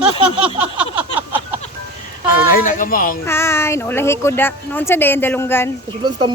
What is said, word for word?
Unahin na ka mong. Hi, naulahi ko da. Noon sa dayan dalunggan.